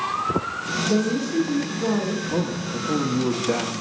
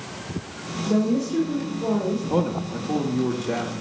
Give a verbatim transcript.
Oh, I told you were down.